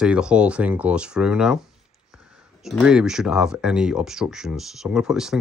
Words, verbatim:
see the whole thing goes through now. So really we shouldn't have any obstructions. So I'm going to put this thing